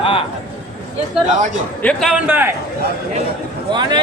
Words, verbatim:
હા એકાવન ભાઈ કોને